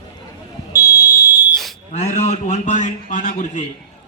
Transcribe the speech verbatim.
Right out, one point, Panakurchi.